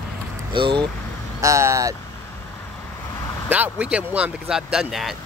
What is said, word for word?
Oh, uh, not weekend one because I've done that.